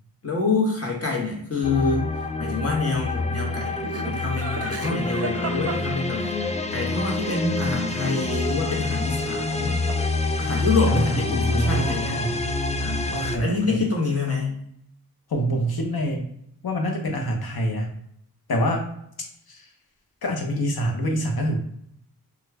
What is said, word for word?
แล้วขายไก่เนี่ยคือหมายถึงว่าแนวแนวไก่มันทำเป็นไก่ทอดอย่างเดียวเลยเหรอหรือว่าทำเป็นแบบไก่ทอดที่เป็นอาหารไทยหรือว่าเป็นอาหารอีสานอาหารยุโรปอาหารญี่ปุ่นฟิวชั่นอะไรเงี้ยอ่าแล้วนี่ได้คิดตรงนี้ไหมไหมผมผมคิดในว่ามันน่าจะเป็นอาหารไทยนะแต่ว่าก็อาจจะมีอีสานด้วยอีสานก็ถือ